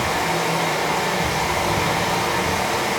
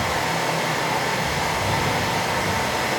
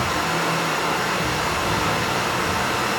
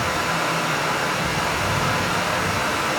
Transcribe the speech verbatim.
(no speech)